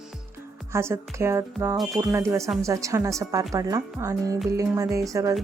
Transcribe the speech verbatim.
हसत खेळत पूर्ण दिवस आमचा छान असा पार पडला. आणि बिल्डिंगमध्ये सर्वात